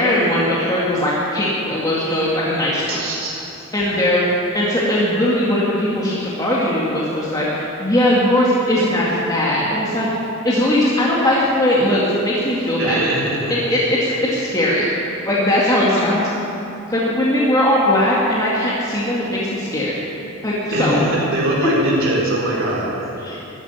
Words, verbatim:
everyone but her was like pink. It was the like a nice. And there, and, to, and literally one of the people she was arguing with was like, yeah, yours isn't as bad. And it's like, it's really just, I don't like the way it looks. It makes me feel bad. It, it, it's, it's scary. Like, that's how it sounds. Like, when they wear all black and I can't see them, it makes me scared. Like, so. They look like ninjas, oh my god.